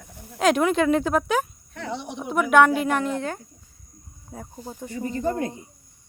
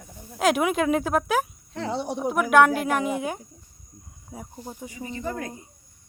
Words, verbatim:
এইটুকুনি কেটে নিতে পারতে, তোমার ডান্ডি না নিয়ে যায়। দেখো কত সুন্দর।